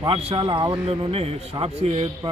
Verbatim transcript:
పాఠశాల ఆవరణలోనే షాప్స్ ఏర్పాటు